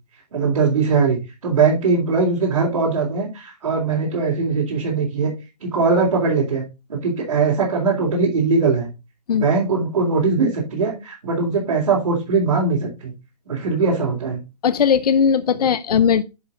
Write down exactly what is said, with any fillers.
मतलब दस बीस हजार ही, तो बैंक के एम्प्लॉयज उसके घर पहुंच जाते हैं। और मैंने तो ऐसी भी सिचुएशन देखी है कि कॉलर पकड़ लेते हैं, क्योंकि ऐसा करना टोटली इलीगल है। हम्म। बैंक उनको नोटिस भेज सकती है, बट उनसे पैसा फोर्सफुली मांग नहीं सकती, बट फिर भी ऐसा होता है। अच्छा, लेकिन पता है, अ, मैं